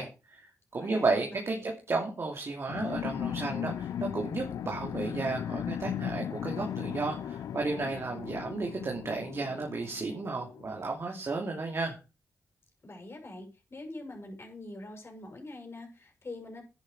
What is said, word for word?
Cũng như vậy, các cái chất chống oxy hóa ở trong rau xanh đó, nó cũng giúp bảo vệ da khỏi cái tác hại của cái gốc tự do. Và điều này làm giảm đi cái tình trạng da nó bị xỉn màu và lão hóa sớm nữa đó nha. Vậy á bạn, nếu như mà mình ăn nhiều rau xanh mỗi ngày nè, thì mình nên